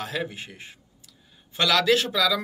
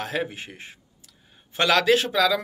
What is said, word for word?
है विशेष। फलादेश प्रारंभ